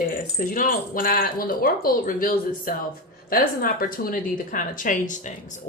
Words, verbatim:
is, because you don't, when I, when the oracle reveals itself, that is an opportunity to kind of change things